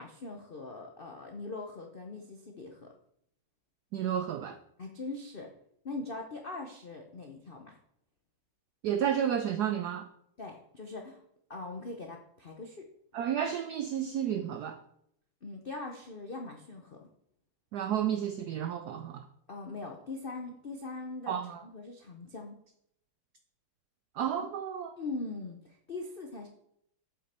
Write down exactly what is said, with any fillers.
亚逊河、呃尼罗河跟密西西比河。尼罗河吧。还真是。那你知道第二是哪一条吗？也在这个选项里吗？对，就是啊、呃，我们可以给它排个序。呃，应该是密西西比河吧。嗯，第二是亚马逊河。然后密西西比，然后黄河。呃，没有，第三第三的长河是长江。哦。嗯，第四才是